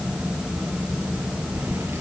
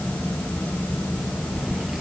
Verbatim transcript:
(no speech)